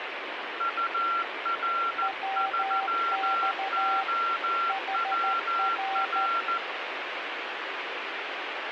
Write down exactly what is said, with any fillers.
(no speech)